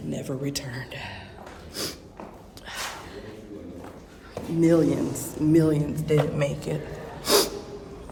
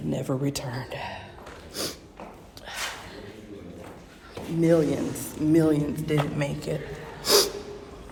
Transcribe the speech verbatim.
never returned. Millions, millions didn't make it.